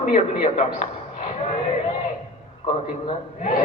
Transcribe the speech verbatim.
দুনিয়া দুনিয়া কাজ কথা ঠিক না?